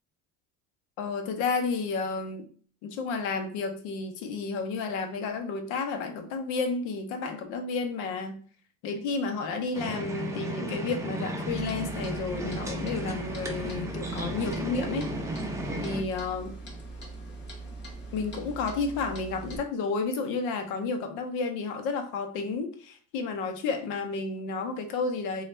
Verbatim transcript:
Ờ, Thật ra thì ờ, nói chung là làm việc thì chị thì hầu như là làm với cả các đối tác và bạn cộng tác viên, thì các bạn cộng tác viên mà đến khi mà họ đã đi làm tìm những cái việc mà dạng freelance này rồi thì họ cũng đều là người kiểu có nhiều kinh nghiệm ấy, thì ờ, mình cũng có thi thoảng mình gặp rắc rối, ví dụ như là có nhiều cộng tác viên thì họ rất là khó tính khi mà nói chuyện mà mình nói một cái câu gì đấy